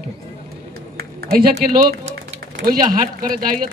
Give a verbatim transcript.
ऐसा के लोग हाट करे जाइए